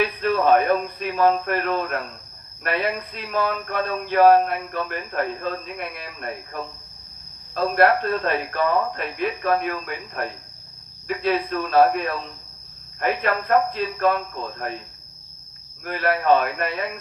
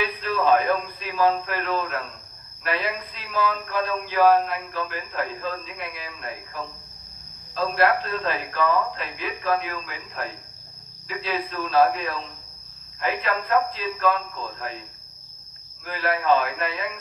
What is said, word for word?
Giêsu hỏi ông Simon Phêrô rằng: Này anh Simon, con ông Gioan, anh có mến thầy hơn những anh em này không? Ông đáp: Thưa thầy, có, thầy biết con yêu mến thầy. Đức Giêsu nói với ông: Hãy chăm sóc chiên con của thầy. Người lại hỏi: Này anh